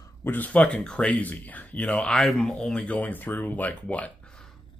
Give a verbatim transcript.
which is fucking crazy. You know, I'm only going through like what,